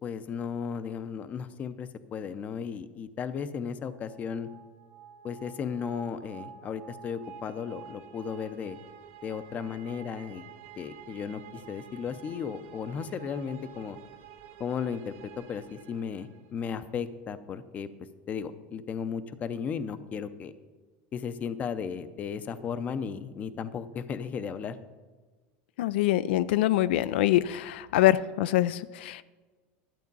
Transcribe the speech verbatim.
pues no, digamos, no no siempre se puede, ¿no? Y y tal vez en esa ocasión, pues ese no, eh, ahorita estoy ocupado, lo lo pudo ver de de otra manera, y que que yo no quise decirlo así, o o no sé realmente cómo cómo lo interpretó, pero sí, sí me me afecta porque, pues, te digo, le tengo mucho cariño y no quiero que que se sienta de de esa forma, ni ni tampoco que me deje de hablar. No, sí, y entiendo muy bien, ¿no? Y, a ver, o sea, es